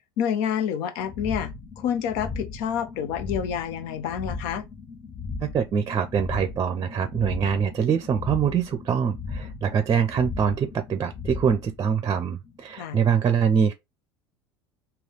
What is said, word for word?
หน่วยงานหรือว่าแอปเนี่ยควรจะรับผิดชอบหรือว่าเยียวยายังไงบ้างล่ะคะถ้าเกิดมีข่าวเตือนภัยปลอมนะครับหน่วยงานเนี่ยจะรีบส่งข้อมูลที่ถูกต้องแล้วก็แจ้งขั้นตอนที่ปฏิบัติที่ควรจะต้องทำในค่ะบางกรณี